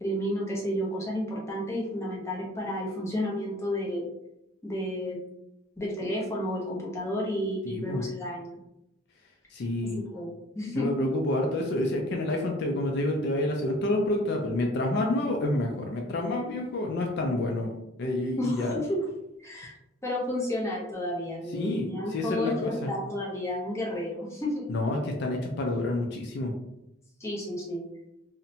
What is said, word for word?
elimino, qué sé yo, cosas importantes y fundamentales para el funcionamiento del de del teléfono o el computador y y Y luego se uy, daña. Así sí, que yo me preocupo harto de eso. Es es que en el iPhone, te como te digo, te vaya a la en todos los productos de Apple, mientras más nuevo es mejor, mientras más viejo no es tan bueno, eh, y ya. pero funcional todavía. Mi Sí, mi sí, esa es iPhone la ocho cosa. está todavía un guerrero. No, es que están hechos para durar muchísimo. Sí, sí, sí.